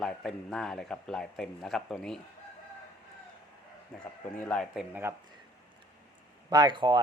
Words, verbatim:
ลายเต็มหน้าเลยครับลายเต็มนะครับตัวนี้นะครับตัวนี้ลายเต็มนะครับป้ายคอ